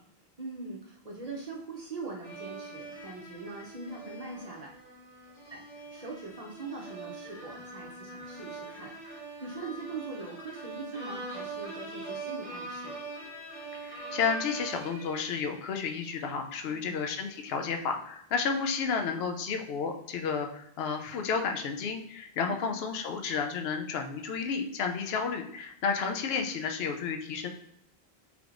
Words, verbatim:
嗯，我觉得深呼吸我能坚持，感觉呢心跳会慢下来。手指放松倒是没有试过，下一次想试一试看。你说这些动作有科学依据吗？还是都是一些心理暗示？像这些小动作是有科学依据的哈，属于这个身体调节法。那深呼吸呢，能够激活这个呃副交感神经，然后放松手指啊，就能转移注意力，降低焦虑。那长期练习呢，是有助于提升